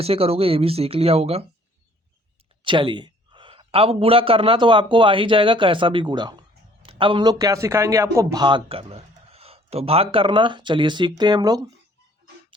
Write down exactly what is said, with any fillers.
कैसे करोगे ये भी सीख लिया होगा। चलिए अब गुणा करना तो आपको आ ही जाएगा, कैसा भी गुणा हो। अब हम लोग क्या सिखाएंगे आपको, भाग करना। तो भाग करना चलिए सीखते हैं हम लोग।